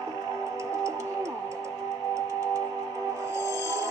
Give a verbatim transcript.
(no speech)